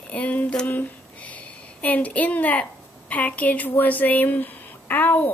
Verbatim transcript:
and um, and in that package was a owl.